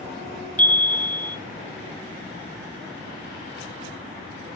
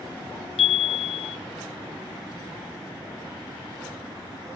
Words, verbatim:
(no speech)